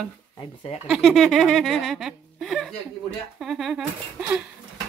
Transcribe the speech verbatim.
Ay, Bisaya ka. Bisaya, di mo dia.